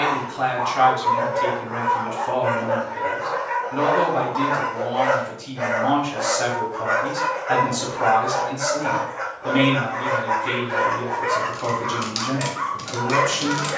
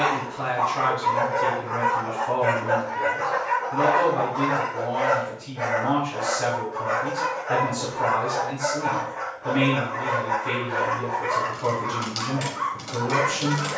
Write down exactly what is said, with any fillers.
clad tribesmen have taken refuge far north of us, and although by dint of long and fatiguing marches several parties had been surprised and slain, the main body had evaded all the efforts of the Carthaginian general. A corruption